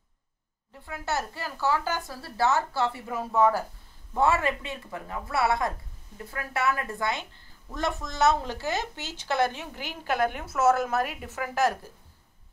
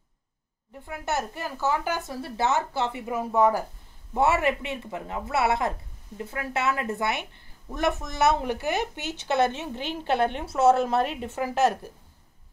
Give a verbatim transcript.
டிஃப்ரெண்ட்டாக இருக்குது. And contrast வந்து dark coffee brown border. Border எப்படி இருக்குது பாருங்கள், அவ்வளோ அழகாக இருக்குது. டிஃப்ரெண்ட்டான டிசைன். உள்ளே ஃபுல்லாக உங்களுக்கு பீச் கலர்லேயும் க்ரீன் கலர்லேயும் ஃப்ளோரல் மாதிரி டிஃப்ரெண்ட்டாக இருக்குது.